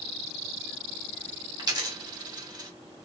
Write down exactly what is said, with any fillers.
(no speech)